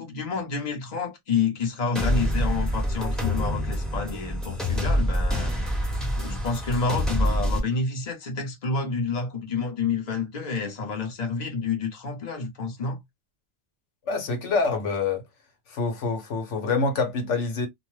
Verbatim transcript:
Coupe du Monde deux mille trente qui, qui sera organisée en partie entre le Maroc, l'Espagne et le Portugal, ben, je pense que le Maroc va, va bénéficier de cet exploit du- de la Coupe du Monde deux mille vingt-deux et ça va leur servir du, du tremplin, je pense, non? Bah, c'est clair, bah, faut, faut, faut, faut vraiment capitaliser